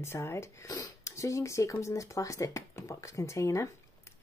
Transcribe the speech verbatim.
inside. So as you can see, it comes in this plastic box container.